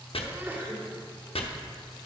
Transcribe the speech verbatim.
(no speech)